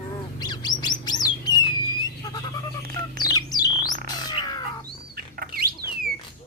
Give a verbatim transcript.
(no speech)